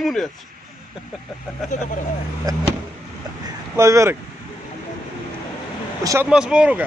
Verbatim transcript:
Munez. Lá, Vera. O chá de mais bom,